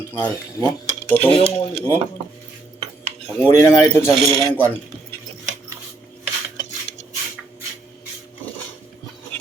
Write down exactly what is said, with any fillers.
Mahal mo? Totoo mo? Pag-uli na nga ito sa dulo ng kwan.